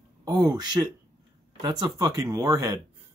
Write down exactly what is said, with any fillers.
Oh shit, that's a fucking warhead.